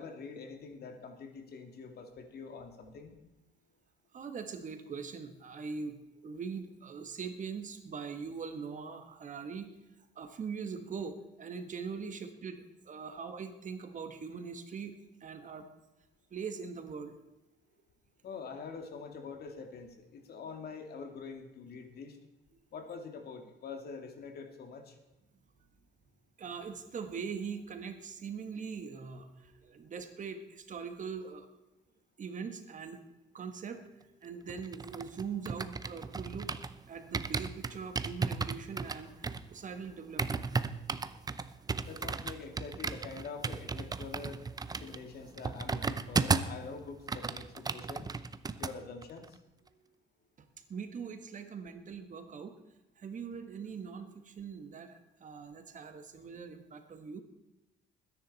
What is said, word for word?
Ever read anything that completely changed your perspective on something? Oh, that's a great question. I read uh, *Sapiens* by Yuval Noah Harari a few years ago, and it genuinely shifted uh, how I think about human history and our place in the world. Oh, I heard so much about the Sapiens. It's on my ever-growing to read list. What was it about? It was uh, resonated so much. Uh, it's the way he connects seemingly uh, desperate historical uh, events and concept, and then uh, zooms out uh, to look at the bigger picture of human evolution and societal developments. That sounds like exactly the kind of intellectual stimulations that I'm looking for. I love books that makes you question your assumptions. Me too. It's like a mental workout. Have you read any non-fiction that uh, that's had a similar impact on you?